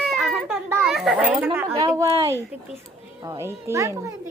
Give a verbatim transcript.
Ang tanda. Huwag na mag-away. Oh, eighteen.